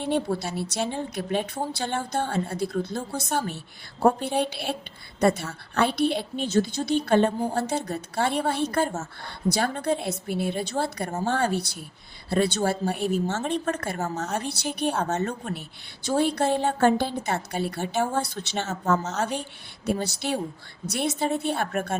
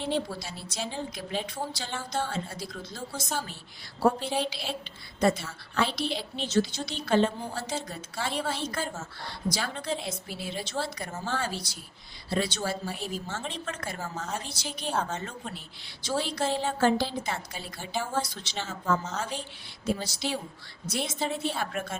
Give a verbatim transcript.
ને પોતાની ચેનલ કે પ્લેટફોર્મ ચલાવતા અનઅધિકૃત લોકો સામે કોપીરાઇટ એક્ટ તથા આઈટી એક્ટની જુદી જુદી કલમો અંતર્ગત કાર્યવાહી કરવા જામનગર એસપીને રજૂઆત કરવામાં આવી છે. રજૂઆતમાં એવી માંગણી પણ કરવામાં આવી છે કે આવા લોકોને ચોરી કરેલા કન્ટેન્ટ તાત્કાલિક હટાવવા સૂચના આપવામાં આવે તેમજ તેઓ જે સ્થળેથી આ પ્રકાર